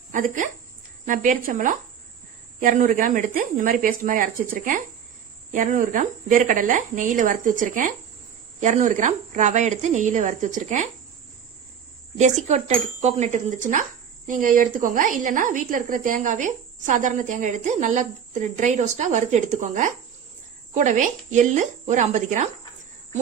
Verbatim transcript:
அதுக்கு நான் பேரிச்சம்பழம் இருநூறு கிராம் எடுத்து இந்த மாதிரி பேஸ்ட் மாதிரி அரைச்சு வச்சிருக்கேன். இருநூறு கிராம் வேர்க்கடலை நெய்யில வறுத்து வச்சிருக்கேன். இருநூறு கிராம் ரவை எடுத்து நெய்யில வறுத்து வச்சிருக்கேன். டெசிகேட்டட் கோகனட் இருந்துச்சுன்னா நீங்க எடுத்துக்கோங்க. இல்லனா வீட்டுல இருக்கிற தேங்காவே சாதாரண தேங்காய் எடுத்து நல்லா ட்ரை ரோஸ்டா வறுத்து எடுத்துக்கோங்க. கூடவே எள்ளு ஒரு ஐம்பது கிராம்,